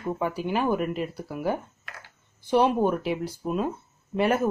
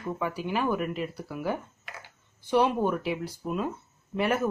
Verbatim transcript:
பூ பார்த்தீங்கன்னா ஒரு ரெண்டு எடுத்துக்கோங்க. சோம்பு ஒரு டேபிள் ஸ்பூனு, மிளகு